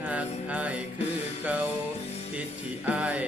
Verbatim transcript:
หากอายคือเก่าผิดที่อาย